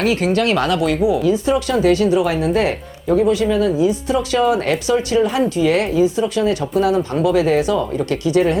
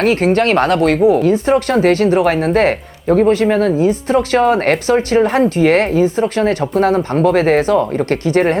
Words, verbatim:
양이 굉장히 많아 보이고 인스트럭션 대신 들어가 있는데 여기 보시면은 인스트럭션 앱 설치를 한 뒤에 인스트럭션에 접근하는 방법에 대해서 이렇게 기재를